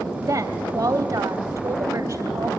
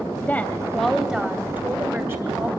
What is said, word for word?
Then Wali Dad told the merchant all